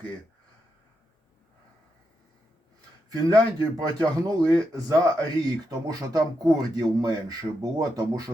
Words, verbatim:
пастки. Фінляндію протягнули за рік, тому що там курдів менше було, тому що